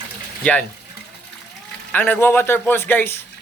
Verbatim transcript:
Yan. Ang nagwa-waterfalls guys,